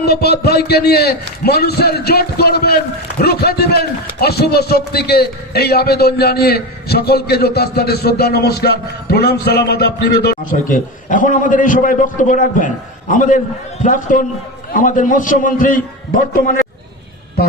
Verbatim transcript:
বন্দ্যোপাধ্যায়কে নিয়ে মানুষের জোট করবেন, রুখে দিবেন অশুভ শক্তিকে। এই আবেদন জানিয়ে সকলকে যথাস্থানে শ্রদ্ধা নমস্কার প্রণাম সালাম আদাব নিবেদন। এখন আমাদের এই সভায় বক্তব্য রাখবেন আমাদের প্রাক্তন আমাদের মৎস্যমন্ত্রী বর্তমানে